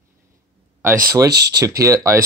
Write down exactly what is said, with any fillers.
I switched to P I